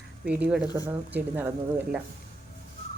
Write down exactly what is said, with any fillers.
Video എടുക്കുന്നതും ചെടി നടുന്നതും എല്ലാം.